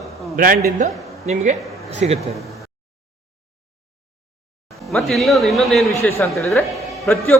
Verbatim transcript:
ಬ್ರ್ಯಾಂಡಿಂದ ನಿಮಗೆ ಸಿಗುತ್ತೆ. ಮತ್ತು ಇನ್ನೊಂದು ಇನ್ನೊಂದು ಏನು ವಿಶೇಷ ಅಂತ ಹೇಳಿದ್ರೆ ಪ್ರತಿಯೊಬ್ಬ